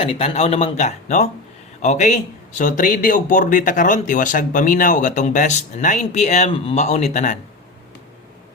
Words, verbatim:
Tanitan-aw naman ka, no? Okay? So three D ug four D ta karon tiwasag paminaw og atong best nine p m mao ni tanan.